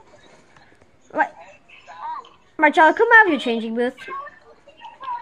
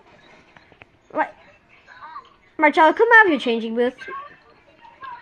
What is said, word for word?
Right, Charlie, come out of your changing booth.